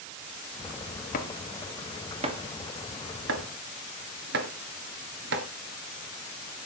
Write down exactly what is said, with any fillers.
(no speech)